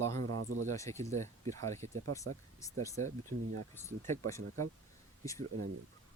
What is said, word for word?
Allah'ın razı olacağı şekilde bir hareket yaparsak, isterse bütün dünya küssün, tek başına kal, hiçbir önemi yok.